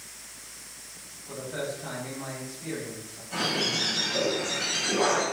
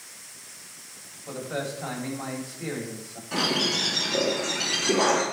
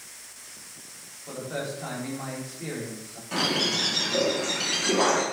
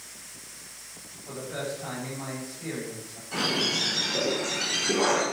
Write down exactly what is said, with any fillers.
for the first time in my experience.